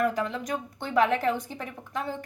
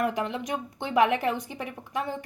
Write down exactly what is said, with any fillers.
होता है, मतलब जो कोई बालक है उसकी परिपक्वता में